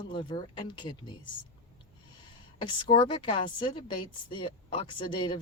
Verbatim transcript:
liver and kidneys. Ascorbic acid abates the oxidative